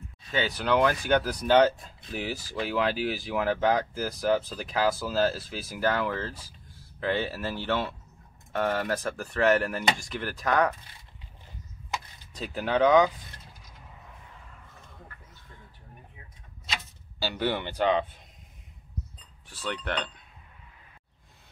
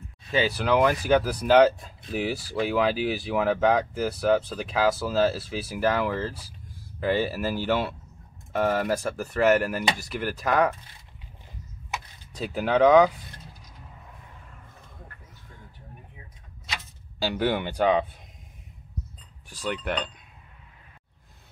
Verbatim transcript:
Okay, so now once you got this nut loose, what you want to do is you want to back this up so the castle nut is facing downwards, right? And then you don't uh, mess up the thread, and then you just give it a tap, take the nut off, and boom, it's off. Just like that.